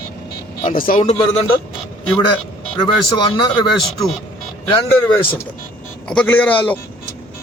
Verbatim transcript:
ഉണ്ട്, സൗണ്ടും വരുന്നുണ്ട്. ഇവിടെ റിവേഴ്സ് വണ്ണ്, റിവേഴ്സ് ടു, രണ്ട് റിവേഴ്സ് ഉണ്ട്. അപ്പോൾ ക്ലിയർ ആയല്ലോ.